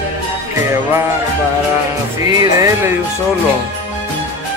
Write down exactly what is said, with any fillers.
¡Qué bárbara! Sí, dele de un solo.